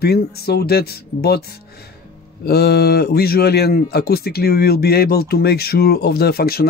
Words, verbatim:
pin, so that both uh, visually and acoustically we will be able to make sure of the functionality